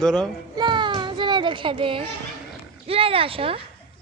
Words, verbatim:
ধরো না জুনাইদ খেতে জুনাইদ আসো